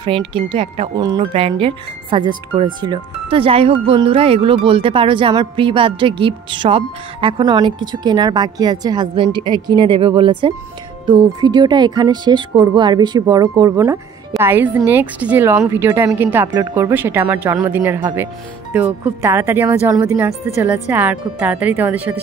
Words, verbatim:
Friend কিন্তু একটা অন্য ব্র্যান্ডের সাজেস্ট করেছিল। তো যাই হোক বন্ধুরা, এগুলো বলতে পারো যে আমার প্রি বার্থডে গিফট সব। এখনও অনেক কিছু কেনার বাকি আছে, হাজব্যান্ড কিনে দেবে বলেছে। তো ভিডিওটা এখানে শেষ করব, আর বেশি বড় করব না গাইজ। নেক্সট যে লং ভিডিওটা আমি কিন্তু আপলোড করব সেটা আমার জন্মদিনের হবে। তো খুব তাড়াতাড়ি আমার জন্মদিন আসতে চলেছে, আর খুব তাড়াতাড়ি তোমাদের সাথে